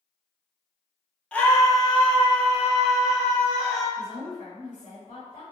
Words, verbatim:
His own firm, he said, bought